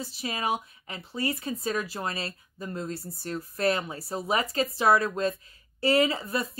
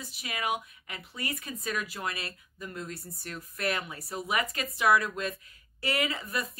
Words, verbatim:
this channel, and please consider joining the Movies Ensue family. So let's get started with In the